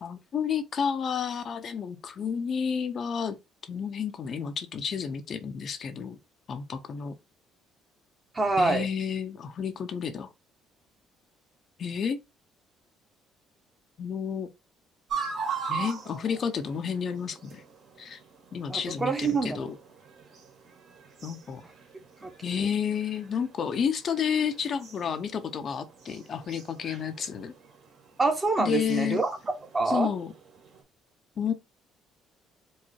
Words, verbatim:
アフリカは、でも国はどの辺かな、今ちょっと地図見てるんですけど、万博の。はい。えー、アフリカどれだ。えー、もう、えー、アフリカってどの辺にありますかね。今あ、どこら地図見て辺なんだろるけど、なんか、う。えー、なんかインスタでちらほら見たことがあって、アフリカ系のやつ。あ、そうなんですね。ルで、ワンダとか。そう、